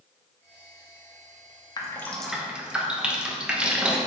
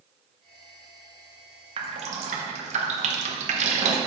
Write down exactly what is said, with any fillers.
(no speech)